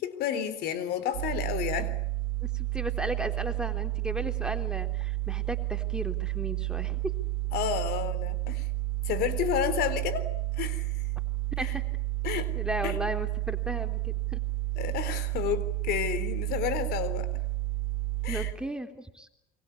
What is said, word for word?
اكيد باريس، يعني الموضوع سهل قوي يعني. شفتي بسألك أسئلة سهلة، انت جايبه لي سؤال محتاج تفكير وتخمين شوية. اه اه لا. سافرتي فرنسا قبل كده؟ لا والله ما سافرتها قبل كده. اوكي نسافرها سوا بقى. اوكي مفيش مشكلة.